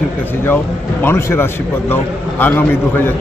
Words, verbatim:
কাছে যাও, মানুষের আশীর্বাদ দাও। আগামী দু হাজার